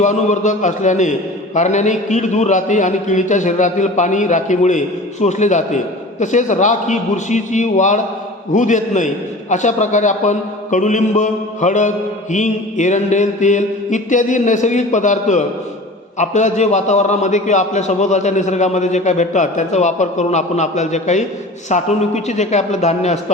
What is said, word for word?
जीवाणुवर्धक असल्याने हरण्याने कीड दूर राहते आणि किडीच्या शरीरातील पाणी राखेमुळे शोषले जाते. तसेच राख ही बुरशीची वाढ होऊ देत नाही. अशा प्रकारे आपण कडुलिंब, हळद, हिंग, एरंडेल तेल इत्यादी नैसर्गिक पदार्थ आपल्याला जे वातावरणामध्ये किंवा आपल्या सभोवतालच्या निसर्गामध्ये जे काही भेटतात त्याचा वापर करून आपण आपल्याला जे काही साठवणुकीचे जे काही आपलं धान्य असतात